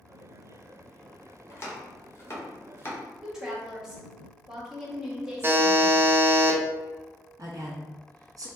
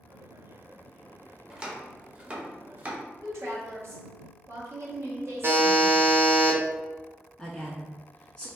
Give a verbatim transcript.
Two travelers walking in the noonday sun. Again.